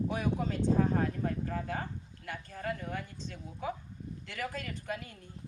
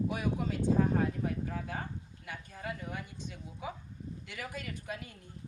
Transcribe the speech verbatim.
oyo comment haha ni my brother na kihara ni wanyitire guoko ndireokaire tukanini